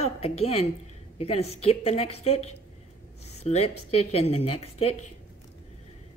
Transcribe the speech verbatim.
Again, you're going to skip the next stitch, slip stitch in the next stitch,